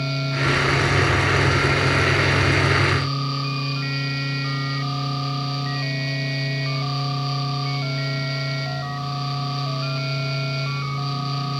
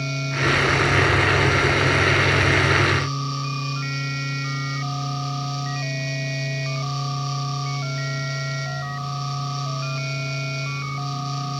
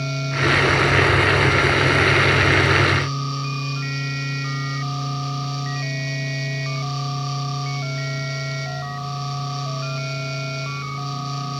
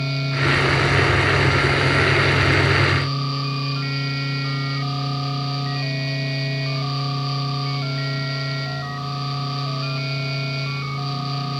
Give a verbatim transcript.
(no speech)